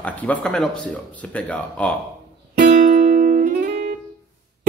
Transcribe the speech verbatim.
Aqui vai ficar melhor pra você, ó. Você pegar, ó.